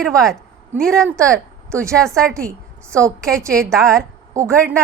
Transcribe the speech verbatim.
आशीर्वाद निरंतर तुझ्यासाठी सौख्याचे दार उघडणार.